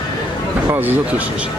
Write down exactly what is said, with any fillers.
Fazla da tuşlar.